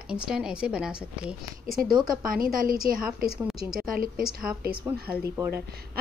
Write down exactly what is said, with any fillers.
Instant ऐसे बना सकते हैं। इसमें दो कप पानी डाल लीजिए, half tea spoon ginger garlic paste, half tea spoon हल्दी पाउडर।